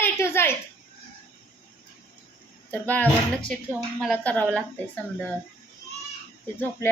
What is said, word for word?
ठेव जाळीत. तर बाळावर लक्ष ठेवून मला करावं लागतंय समजा. ते झोपल्या